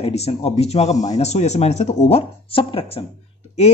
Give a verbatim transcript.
Addition और बीच में अगर माइनस हो, जैसे माइनस है तो ओवर सब्ट्रैक्शन। तो ए